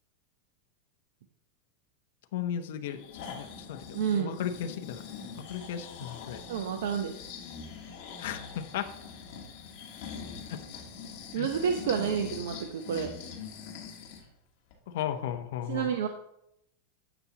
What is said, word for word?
冬眠を続ける。ちょっとね、ちょっと待ってよ。もう分うん。かる気がしてきたな。分かる気がしてきたな、これ。多分分からんで。難しくはないねんけど、全くこれ。ほうほうほうほう。ちなみに